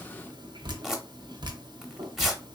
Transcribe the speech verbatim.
(no speech)